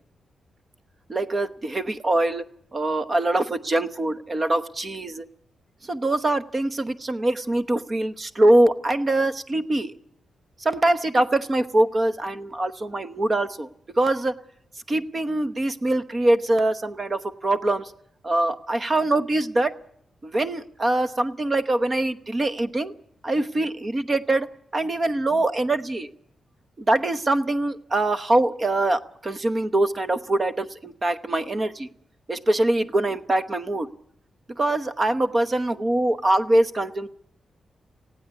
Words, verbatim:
like uh, the heavy oil, uh, a lot of uh, junk food, a lot of cheese. So those are things which makes me to feel slow and uh, sleepy. Sometimes it affects my focus and also my mood also, because uh, skipping this meal creates uh, some kind of a problems. uh, I have noticed that when uh, something like uh, when I delay eating, I feel irritated and even low energy. That is something uh, how uh, consuming those kind of food items impact my energy, especially it gonna impact my mood, because I am a person who always consume